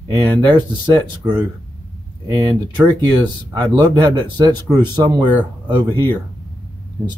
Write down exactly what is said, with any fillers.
and there's the set screw. And the trick is, I'd love to have that set screw somewhere over here.